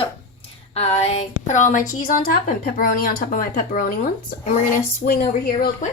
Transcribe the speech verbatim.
So I put all my cheese on top and pepperoni on top of my pepperoni ones. And we're going to swing over here real quick.